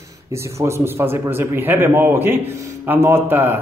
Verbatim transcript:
E se fôssemos fazer, por exemplo, em Ré bemol aqui, a nota